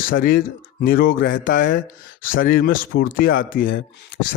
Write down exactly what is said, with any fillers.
शरीर निरोग रहता है, शरीर में स्फूर्ति आती है।